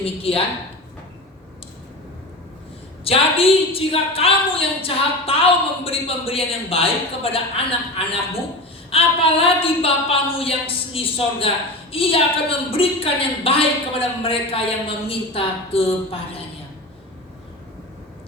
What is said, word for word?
Demikian. Jadi jika kamu yang jahat tahu memberi pemberian yang baik kepada anak-anakmu, apalagi Bapamu yang di sorga, Ia akan memberikan yang baik kepada mereka yang meminta kepadanya.